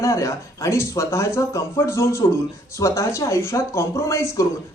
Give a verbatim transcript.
आणि स्वतःचा comfort zone सोडून स्वतःच्या आयुष्यात कॉम्प्रोमाइज करून